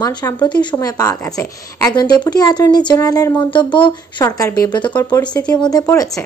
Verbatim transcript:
মান সাম্প্রতিক সময়ে পাওয়া গেছে। একজন ডেপুটি অ্যাটর্নি জেনারেলের মন্তব্য, সরকার বিব্রতকর পরিস্থিতির মধ্যে পড়েছে।